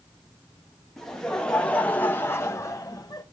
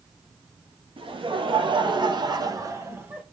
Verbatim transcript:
(no speech)